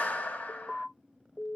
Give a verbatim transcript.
(no speech)